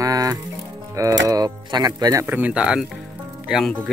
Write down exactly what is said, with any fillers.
Nah, eh, sangat banyak permintaan yang